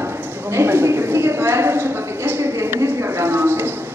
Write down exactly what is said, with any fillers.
Έχει εγκριθεί για το έργο στις τοπικές και διεθνείς διοργανώσεις